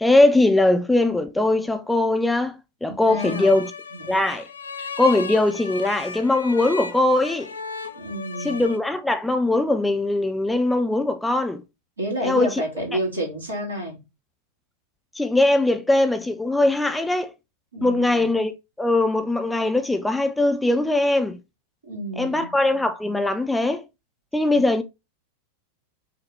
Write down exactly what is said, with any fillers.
Thế thì lời khuyên của tôi cho cô nhá, là cô phải điều chỉnh lại. Cô phải điều chỉnh lại cái mong muốn của cô ấy. Chứ đừng áp đặt mong muốn của mình lên mong muốn của con. Ý là Eo ơi, chị phải, phải điều chỉnh sao này? Chị nghe em liệt kê mà chị cũng hơi hãi đấy. Một ngày này, ừ, một ngày nó chỉ có hai mươi tư tiếng thôi em. Ừ. Em bắt con em học gì mà lắm thế? Thế nhưng bây giờ